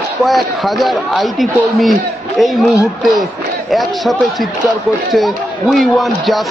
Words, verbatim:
কয়েক হাজার আইটি কর্মী এই মুহূর্তে একসাথে চিৎকার করছে, উই ওয়ান্ট জাস্টিস।